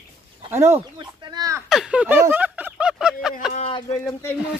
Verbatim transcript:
Ano? Kumusta na? Ayos? Eh, ha, gulong kay Mus.